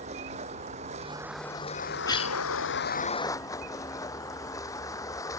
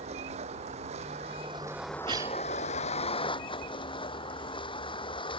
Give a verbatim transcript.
(no speech)